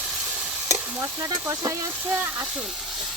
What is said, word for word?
মশলাটা কষাই যাচ্ছে, আসুন।